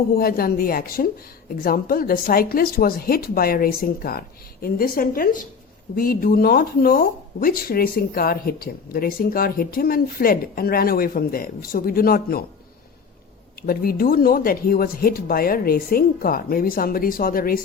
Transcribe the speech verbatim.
who had done the action. Example, the cyclist was hit by a racing car. In this sentence, we do not know which racing car hit him. The racing car hit him and fled and ran away from there. So we do not know. But we do know that he was hit by a racing car. Maybe somebody saw the racing